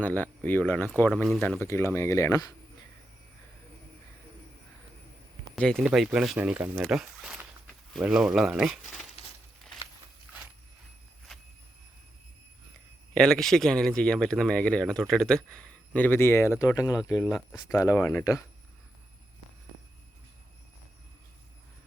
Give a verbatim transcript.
നല്ല വ്യൂകളാണ്. കോടമഞ്ഞും തണുപ്പൊക്കെയുള്ള മേഖലയാണ്. പഞ്ചായത്തിൻ്റെ പൈപ്പ് കണക്ഷനാണ് ഈ കാണുന്നത് കേട്ടോ. വെള്ളമുള്ളതാണ്. ഏലകൃഷിയൊക്കെ ആണെങ്കിലും ചെയ്യാൻ പറ്റുന്ന മേഖലയാണ്. തൊട്ടടുത്ത് നിരവധി ഏലത്തോട്ടങ്ങളൊക്കെയുള്ള സ്ഥലമാണ് കേട്ടോ.